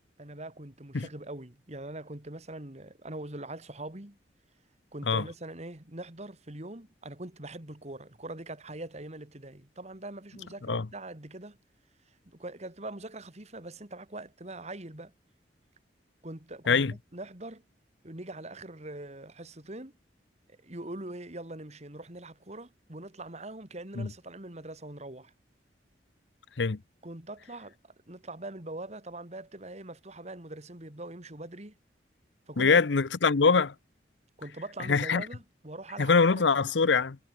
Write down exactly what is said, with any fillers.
انا بقى كنت مشاغب قوي، يعني انا كنت مثلا انا والعيال صحابي كنت اه. مثلا ايه نحضر في اليوم. انا كنت بحب الكوره، الكوره دي كانت حياتي ايام الابتدائي. طبعا بقى ما فيش مذاكره اه. وبتاع قد كده، كانت تبقى مذاكره خفيفه بس انت معاك وقت بقى عيل بقى. كنت كنا ايوه. نحضر، نيجي على اخر آه، حصتين يقولوا ايه يلا نمشي نروح نلعب كوره ونطلع معاهم كاننا مم. لسه طالعين من المدرسه ونروح. ايوه. كنت اطلع، نطلع بقى من البوابه، طبعا بقى بتبقى ايه مفتوحه بقى، المدرسين بيبداوا يمشوا بدري. بجد فكنا انك تطلع من البوابه؟ كنت بطلع من البوابه واروح احنا العب كنا بنطلع بقى. على السور يا عم.